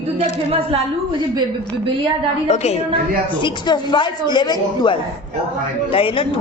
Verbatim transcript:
To the famous Lalu, which is Belia Daddy. Okay, six plus five, eleven, twelve.